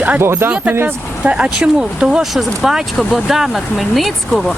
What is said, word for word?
А Богдан Хмельницький. Така, а чому? Того, що батько Богдана Хмельницького